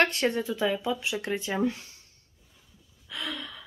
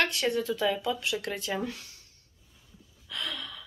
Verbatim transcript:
Tak siedzę tutaj pod przykryciem.